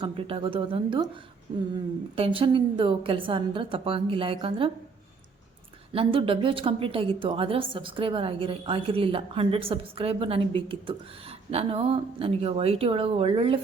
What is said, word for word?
Complete ಆಗೋದು. ಅದೊಂದು ಟೆನ್ಷನ್ನಿಂದು ಕೆಲಸ ಅಂದರೆ ತಪ್ಪಾಗಂಗಿಲ್ಲ. ಯಾಕಂದ್ರೆ ನಂದು ಡಬ್ಲ್ಯೂ ಎಚ್ ಕಂಪ್ಲೀಟ್ ಆಗಿತ್ತು, ಆದರೆ ಸಬ್ಸ್ಕ್ರೈಬರ್ ಆಗಿರ ಆಗಿರಲಿಲ್ಲ ಹಂಡ್ರೆಡ್ ಸಬ್ಸ್ಕ್ರೈಬರ್ ನನಗೆ ಬೇಕಿತ್ತು. ನಾನು ನನಗೆ ವೈ ಟಿ ಒಳಗೆ ಒಳ್ಳೊಳ್ಳೆ